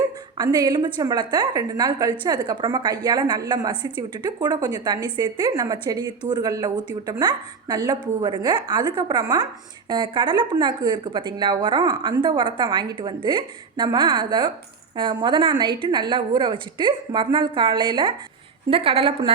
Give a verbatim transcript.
அந்த எலுமிச்சம்பழத்தை ரெண்டு நாள் கழித்து அதுக்கப்புறமா கையால் நல்லா மசிச்சு விட்டுட்டு கூட கொஞ்சம் தண்ணி சேர்த்து நம்ம செடி தூர்களில் ஊற்றி விட்டோம்னா நல்ல பூ வருங்க. அதுக்கப்புறமா கடலை புண்ணாக்கு இருக்குது பார்த்திங்களா, உரம், அந்த உரத்தை வாங்கிட்டு வந்து நம்ம அதை மொதல் நாள் நைட்டு நல்லா ஊற வச்சுட்டு மறுநாள் காலையில் இந்த கடலை புண்ணாக்கு